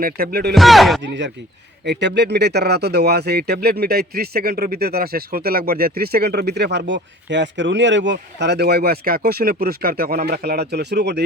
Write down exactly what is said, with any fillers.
tablet হইলো মিঠাই জিনিস আর কি এই ট্যাবলেট মিঠাই তারা রাতও দেওয়া আছে এই ট্যাবলেট মিঠাই ত্রিশ সেকেন্ডের ভিতরে তারা শেষ করতে লাগবে যে ত্রিশ সেকেন্ডের ভিতরে পারবো হে আজকে রুনিয়া রইব তারা দেওয়াইব আজকে আকর্ষণীয় পুরস্কার তো এখন আমরা খেলাটা চলো শুরু করে দিই